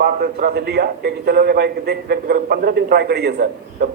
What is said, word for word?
बात थोड़ा सा लिया क्योंकि चलो भाई देख देख कर पंद्रह दिन ट्राई करिए सर।